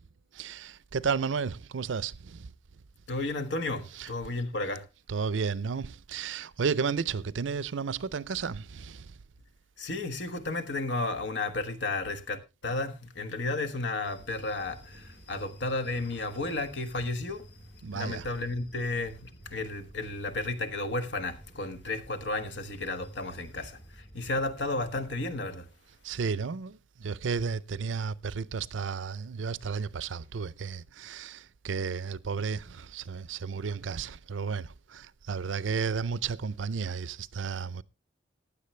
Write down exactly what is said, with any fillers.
¿Qué tal, Manuel? ¿Cómo estás? ¿Todo bien, Antonio? Todo muy bien por acá. Todo bien, ¿no? Oye, ¿qué me han dicho? ¿Que tienes una mascota en casa? Sí, sí, justamente tengo a una perrita rescatada. En realidad es una perra adoptada de mi abuela que falleció. Vaya. Lamentablemente el- el- la perrita quedó huérfana con tres cuatro años, así que la adoptamos en casa. Y se ha adaptado bastante bien, la verdad. Sí, ¿no? Yo es que de- tenía perrito hasta, yo hasta el año pasado tuve que, que el pobre se, se murió en casa. Pero bueno, la verdad que da mucha compañía y se está